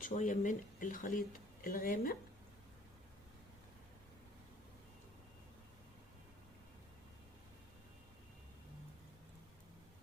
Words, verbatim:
شويه من الخليط الغامق